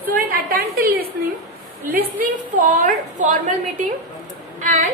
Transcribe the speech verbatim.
So in attentive listening, listening for formal meeting and